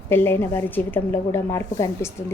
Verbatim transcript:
పెళ్ళైన వారి జీవితంలో కూడా మార్పు కనిపిస్తుంది.